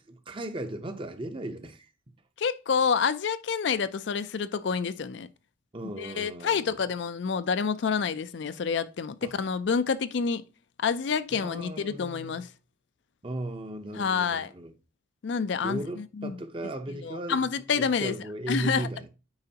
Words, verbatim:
海外でまずありえないよね。結構アジア圏内だとそれするとこ多いんですよね。うで、タイとかん。でももう誰も取らないですね、それやっても。てか、ああ、の、文化的にアジア圏は似てると思います。ああ、なるほど、なはい。るほど。なんで安ヨーロッパ全とかアメですけど、あ、リカはもう絶対ダメです。じゃあもう エヌジー だね。